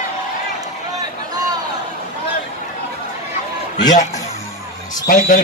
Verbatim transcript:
Ya, spike dari